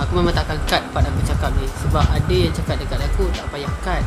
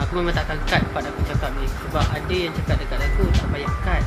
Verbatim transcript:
Aku memang tak akan cut part aku cakap ni, sebab ada yang cakap dekat aku tak payah cut.